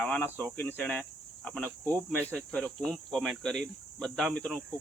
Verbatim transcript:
આવાના શોખીન છે. આપણને ખૂબ મેસેજ કર્યો, ખૂબ કોમેન્ટ કરી. બધા મિત્રોનો ખૂબ